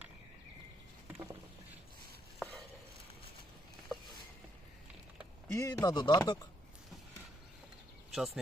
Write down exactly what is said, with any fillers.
І на додаток часник.